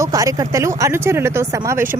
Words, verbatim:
కార్యకర్తలు అనుచరులతో సమావేశం